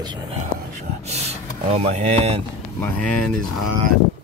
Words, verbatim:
Oh, my hand, my hand is hot.